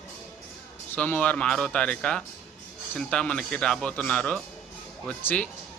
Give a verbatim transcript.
సోమవారం ఆరో తారీఖు చింతామణికి రాబోతున్నారు. వచ్చి